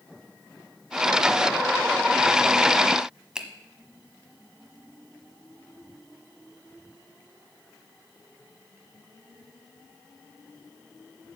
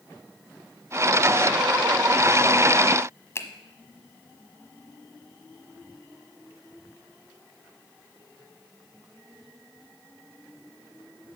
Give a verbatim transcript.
(no speech)